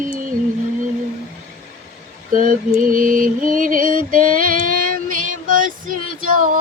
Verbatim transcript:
कभी हृदय में बस जाओ।